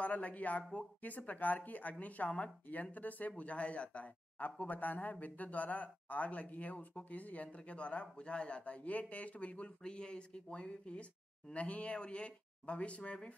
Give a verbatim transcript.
द्वारा लगी आग को किस प्रकार की अग्निशामक यंत्र से बुझाया जाता है? आपको बताना है विद्युत द्वारा आग लगी है उसको किस यंत्र के द्वारा बुझाया जाता है। ये टेस्ट बिल्कुल फ्री है, इसकी कोई भी फीस नहीं है और ये भविष्य में भी